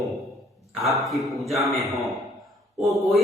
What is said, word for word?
आपकी पूजा में हो, वो कोई